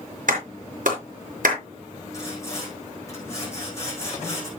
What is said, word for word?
(no speech)